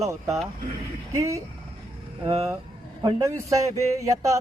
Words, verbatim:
होता की फडणवीस साहेब हे येतात